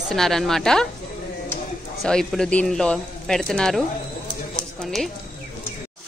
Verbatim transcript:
చేస్తున్నారన్నమాట. So ఇప్పుడు దీనిలో పెడుతున్నారు చూసుకోండి.